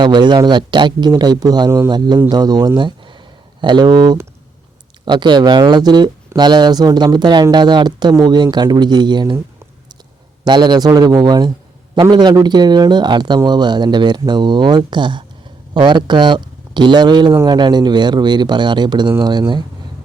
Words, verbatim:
വലുതാണ്, അറ്റാക്കിക്കുന്ന ടൈപ്പ് സാധനം നല്ലതെന്തോ തോന്നുന്നത്. ഹലോ ഓക്കെ, വെള്ളത്തിൽ നല്ല രസമുണ്ട്. നമ്മളിപ്പോൾ രണ്ടാമത് അടുത്ത മൂവി ഞാൻ കണ്ടുപിടിച്ചിരിക്കുകയാണ്. നല്ല രസമുള്ളൊരു മൂവാണ്. നമ്മളിത് കണ്ടുപിടിച്ചിരിക്കുകയാണ്. അടുത്ത മൂവ് അതിൻ്റെ പേരാണ് ഓർക്ക. ഓർക്ക കിലർ വെയിൽ എന്നങ്ങാണ്ടാണ് ഇതിന് വേറൊരു പേര് പറയാൻ അറിയപ്പെടുന്നതെന്ന് പറയുന്നത്.